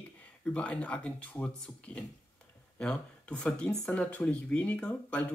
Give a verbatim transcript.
über eine Agentur zu gehen. Ja, du verdienst dann natürlich weniger, weil du